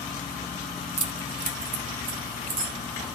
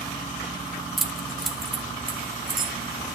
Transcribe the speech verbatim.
(no speech)